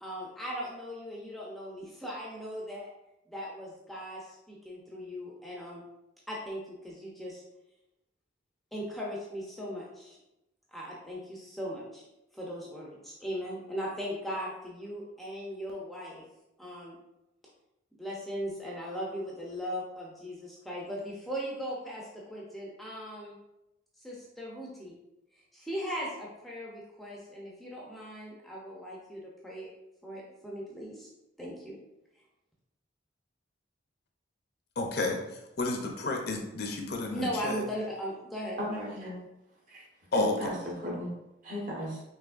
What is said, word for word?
Um, I don't know you and you don't know me, so I know that that was God speaking through you. And um, I thank you because you just encouraged me so much. I thank you so much for those words. Amen. And I thank God for you and your wife. Um, blessings, and I love you with the love of Jesus Christ. But before you go, Pastor Quentin, um, Sister Ruthie, she has a prayer request, and if you don't mind, I would like you to pray for it for me, please. Thank you. Okay. What is the prayer? Is did she put in the no, chat? No, I'm gonna um, go ahead. I'm right here. Oh, okay. Hey guys,